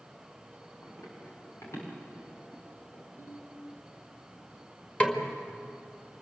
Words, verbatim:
(no speech)